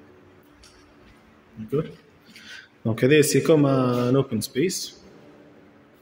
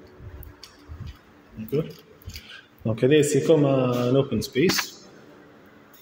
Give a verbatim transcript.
D'accord. Donc, c'est comme un open space.